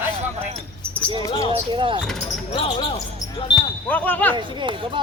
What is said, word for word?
Tira, tira. Ulang, ulang. Kuha, kuha, kuha. Sige, baba.